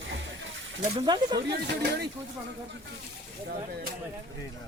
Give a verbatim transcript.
ਲੱਗੂਗਾ ਕਿ ਛੋੜੀ ਛੋੜੀ ਛੋੜੀ ਕੁਝ ਪਾਣਾ ਕਰ